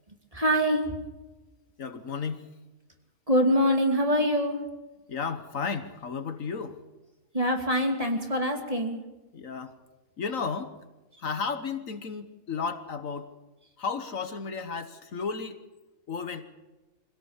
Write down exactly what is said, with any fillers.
Hi, Yeah, good morning. good morning. How are you? Yeah, I'm fine. How about you? Yeah, fine. Thanks for asking. Yeah. You know, I have been thinking a lot about how social media has slowly woven